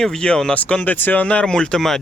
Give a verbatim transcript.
Є у нас кондиціонер, мультимедіа.